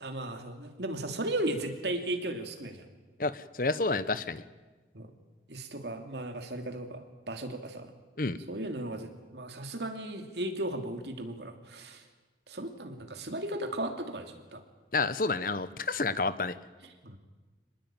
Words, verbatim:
あ、まあ、そうでもさ、それより絶対影響量少ないじゃん。いや、そりゃそうだね、確かに。椅子とか、まあなんか座り方とか、場所とかさ、うん、そういうのがまあさすがに影響幅大きいと思うから、その他もなんか座り方変わったとかでしょ、また。あ、そうだね、あの、高さが変わったね。